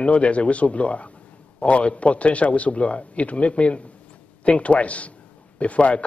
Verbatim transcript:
know there's a whistleblower or a potential whistleblower, it will make me think twice before I